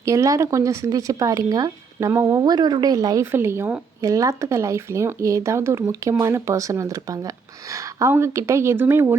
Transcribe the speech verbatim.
எல்லோரும் கொஞ்சம் சிந்திச்சு பாருங்கள். நம்ம ஒவ்வொருவருடைய லைஃப்லேயும் எல்லாத்துக்கு லைஃப்லேயும் ஏதாவது ஒரு முக்கியமான பர்சன் வந்திருப்பாங்க. அவங்கக்கிட்ட எதுவுமே